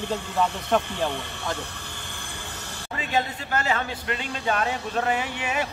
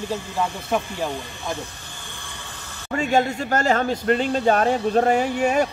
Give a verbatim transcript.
Stuff किया हुआ है। आ जाओ। अपनी गैलरी से पहले हम इस बिल्डिंग में जा रहे हैं, गुजर रहे हैं। ये है